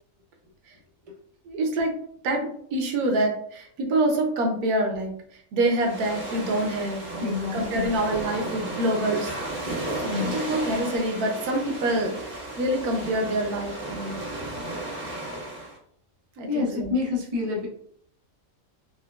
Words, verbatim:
It's like that issue that people also compare, like they have that we don't have, like comparing our life with bloggers, which is not necessary, but some people really compare their life, and I think Yes, it so. makes us feel a bit